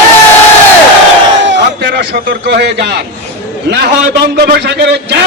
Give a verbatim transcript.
আপনারা সতর্ক হয়ে যান, না হয় বঙ্গোপসাগরে